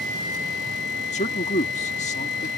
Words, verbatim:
Certain groups slump the